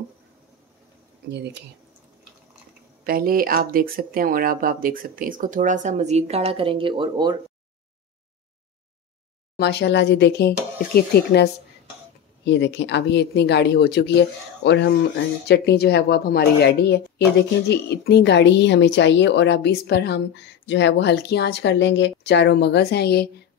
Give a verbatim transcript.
ये देखें, पहले आप देख सकते हैं और अब आप देख सकते हैं। इसको थोड़ा सा मज़ीद गाढ़ा करेंगे और और माशाल्लाह जी देखें इसकी थिकनेस, ये देखें अब ये इतनी गाढ़ी हो चुकी है और हम चटनी जो है वो अब हमारी रेडी है। ये देखें जी इतनी गाढ़ी ही हमें चाहिए और अब इस पर हम जो है वो हल्की आंच कर लेंगे। चारों मगज़ हैं ये